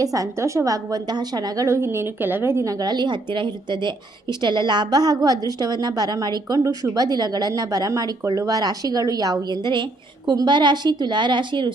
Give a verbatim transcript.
ಸಂತೋಷವಾಗುವಂತಹ ಕ್ಷಣಗಳು ಇನ್ನೇನು ಕೆಲವೇ ದಿನಗಳಲ್ಲಿ ಹತ್ತಿರ ಇರುತ್ತದೆ. ಇಷ್ಟೆಲ್ಲ ಲಾಭ ಹಾಗೂ ಅದೃಷ್ಟವನ್ನು ಬರಮಾಡಿಕೊಂಡು ಶುಭ ದಿನಗಳನ್ನು ಬರಮಾಡಿಕೊಳ್ಳುವ ರಾಶಿಗಳು ಯಾವುವು ಎಂದರೆ ಕುಂಭರಾಶಿ, ತುಲಾರಾಶಿ,